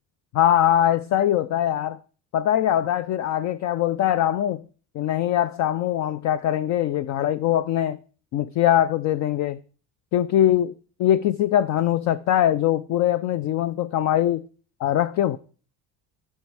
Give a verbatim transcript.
हाँ हाँ, ऐसा ही होता है यार। पता है क्या होता है फिर आगे, क्या बोलता है रामू कि नहीं यार शामू, हम क्या करेंगे, ये घड़े को अपने मुखिया को दे देंगे, क्योंकि ये किसी का धन हो सकता है जो पूरे अपने जीवन को कमाई अ, रख के